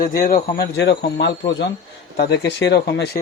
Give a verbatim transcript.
যে রকমের যেরকম মাল প্রয়োজন তাদেরকে সে রকমের